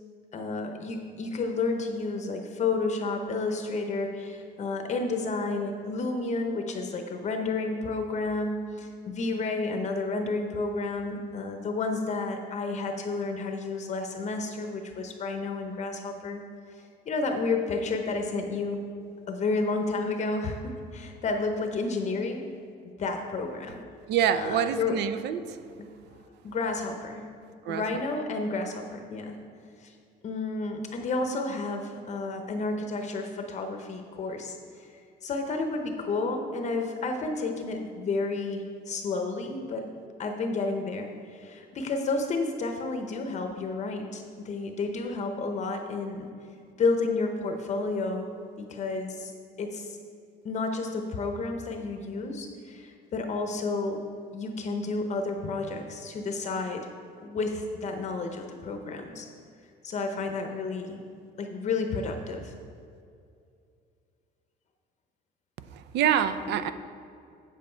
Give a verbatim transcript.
uh, you you could learn to use like Photoshop, Illustrator, uh, InDesign, Lumion, which is like a rendering program, V-Ray, another rendering program. Uh, the ones that I had to learn how to use last semester, which was Rhino and Grasshopper. You know that weird picture that I sent you a very long time ago that looked like engineering? That program. Yeah, what is the name of it? Grasshopper. Grasshopper. Rhino and Grasshopper, yeah. Mm, and they also have uh, an architecture photography course. So I thought it would be cool, and I've I've been taking it very slowly, but I've been getting there. Because those things definitely do help, you're right. They they do help a lot in building your portfolio because it's not just the programs that you use, but also you can do other projects to the side with that knowledge of the programs. So I find that really, like, really productive. Yeah, I,